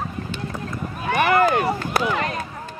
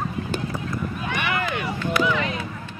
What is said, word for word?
Nice.